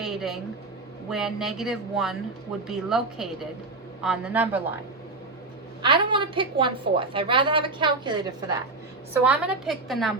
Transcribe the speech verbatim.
indicating where negative one would be located on the number line. I don't want to pick one fourth. I'd rather have a calculator for that. So I'm going to pick the number